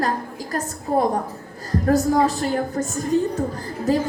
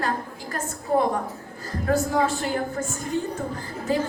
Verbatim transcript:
і казкова, розношує по світу, де